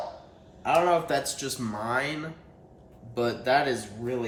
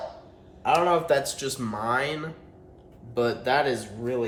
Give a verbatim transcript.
I don't know if that's just mine, but that is really